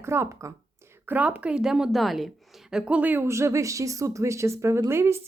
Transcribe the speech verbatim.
Крапка. Крапка, йдемо далі. Коли вже Вищий суд, Вища справедливість